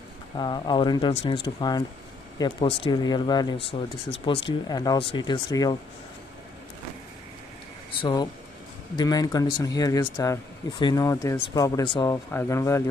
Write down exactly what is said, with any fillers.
uh, our intention is to find a positive real value. So this is positive and also it is real. So the main condition here is that if we know these properties of eigenvalues,